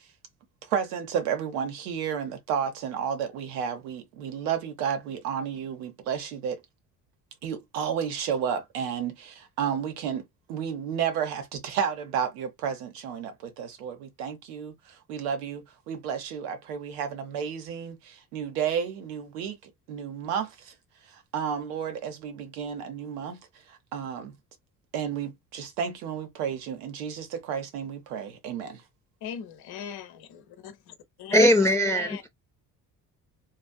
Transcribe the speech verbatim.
presence of everyone here and the thoughts and all that we have. We we love you, God. We honor you. We bless you that you always show up, and um, we can we never have to doubt about your presence showing up with us, Lord. We thank you. We love you. We bless you. I pray we have an amazing new day, new week, new month, um, Lord, as we begin a new month. Um, and we just thank you and we praise you. In Jesus the Christ's name we pray. Amen. Amen. Amen.